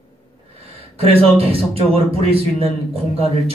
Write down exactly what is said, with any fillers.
그래서 계속적으로 뿌릴 수 있는 공간을